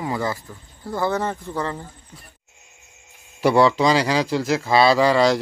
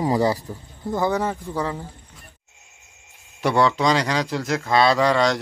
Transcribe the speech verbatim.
মজা আসতো, কিন্তু হবে না, কিছু করার নেই। তো বর্তমানে এখানে চলছে খাওয়া দাওয়ার আয়োজন।